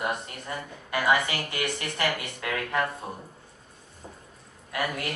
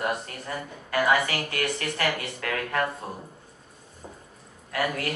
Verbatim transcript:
the season, and I think this system is very helpful. And we